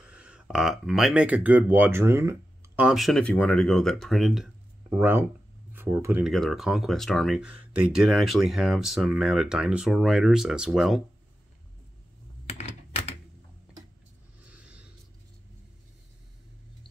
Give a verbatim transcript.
Uh, might make a good Wardrun option if you wanted to go that printed route for putting together a conquest army. They did actually have some mounted dinosaur riders as well.